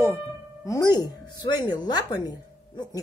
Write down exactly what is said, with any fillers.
Мы своими лапами, ну,